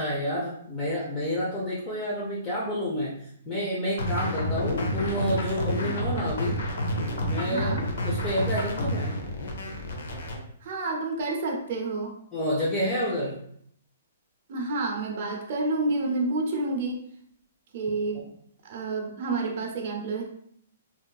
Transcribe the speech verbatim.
हाँ यार, मेरा मेरा तो देखो यार, अभी क्या बोलूँ मैं मैं मैं एक काम करता हूँ, तुम जो कंपनी में हो ना अभी, मैं उस पे अप्लाई करता हूँ क्या? हाँ, तुम कर सकते हो। ओ, जगह है उधर? हाँ, मैं बात कर लूंगी, उन्हें पूछ लूंगी कि अ, हमारे पास एक एम्प्लॉय